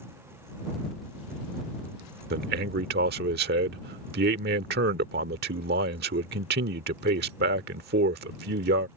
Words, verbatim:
With an angry toss of his head, the ape-man turned upon the two lions who had continued to pace back and forth a few yards